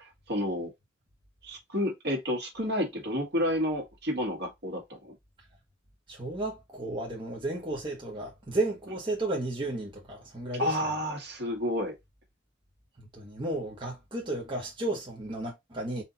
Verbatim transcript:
その、すく、えっと、少ないってどのくらいの規模の学校だったの？小学校はでも全校生徒が、全校生徒がにじゅうにんとか、そんぐらいですね。ああ、すごい。本当にもう学区というか市町村の中に